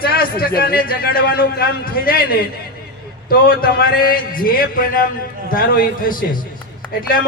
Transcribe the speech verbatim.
પચાસ ટકા ને જગાડવાનું કામ થઈ જાય ને તો તમારે જે પરિણામ ધારો એ થશે. એટલે